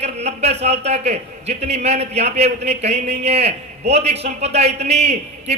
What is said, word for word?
नब्बे साल तक जितनी मेहनत यहाँ पे उतनी कहीं नहीं है। बौद्धिक संपदा इतनी कि